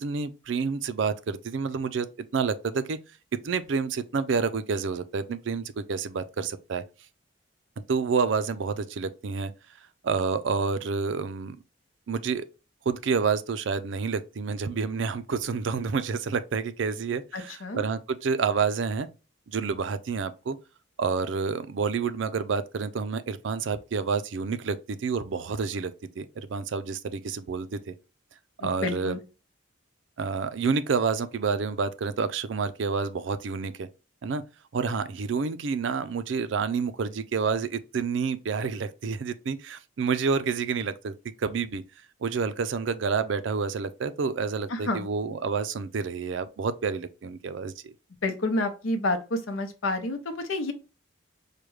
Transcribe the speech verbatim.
इतने प्रेम से बात करती थी मतलब मुझे इतना लगता था कि इतने प्रेम से इतना प्यारा कोई कैसे हो सकता है? इतने प्रेम से कोई कैसे बात कर सकता है? तो वो आवाज़ें बहुत अच्छी लगती हैं अ, और उम, मुझे खुद की आवाज़ तो शायद नहीं लगती, मैं जब भी अपने आप को सुनता हूँ तो मुझे ऐसा लगता है कि कैसी है। अच्छा। और हाँ, कुछ आवाज़ें हैं जो लुभाती हैं आपको और बॉलीवुड में अगर बात करें तो हमें इरफ़ान साहब की आवाज़ यूनिक लगती थी और बहुत अच्छी लगती थी। इरफ़ान साहब जिस तरीके से बोलते थे और बिल्कुल। अ, यूनिक आवाज़ों के बारे में बात करें तो अक्षय कुमार की आवाज़ बहुत यूनिक है, है ना? और हाँ, हीरोइन की ना मुझे रानी मुखर्जी की आवाज़ इतनी प्यारी लगती है जितनी मुझे और किसी की नहीं लग सकती कभी भी। वो जो हल्का-सा उनका गला बैठा हुआ ऐसा लगता है तो ऐसा लगता है कि हाँ। वो आवाज़ सुनते रहिए आप, बहुत प्यारी लगती है उनकी आवाज़। जी। बिल्कुल, मैं आपकी बात को समझ पा रही हूँ। तो मुझे ये